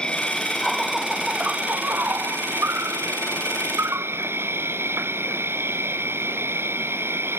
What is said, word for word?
(no speech)